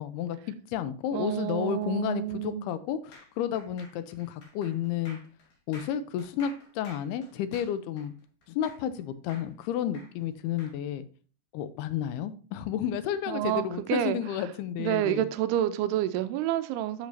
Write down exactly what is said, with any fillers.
어 뭔가 깊지 않고 옷을 넣을 공간이 어. 부족하고 그러다 보니까 지금 갖고 있는 옷을 그 수납장 안에 제대로 좀 수납하지 못하는 그런 느낌이 드는데 어 맞나요? 뭔가 설명을 아 제대로 못 그게 하시는 것 같은데 네 이게 네. 저도 저도 이제 혼란스러운 상